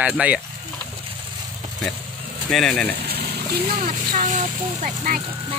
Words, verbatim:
đây ạ. Nè nè nè nè.